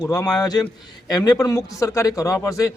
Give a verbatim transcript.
પૂરવામાં આવ્યા છે એમને પણ મુક્ત સરકારી કરવા પડશે।